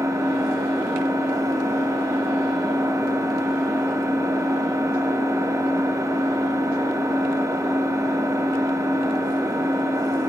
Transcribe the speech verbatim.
(no speech)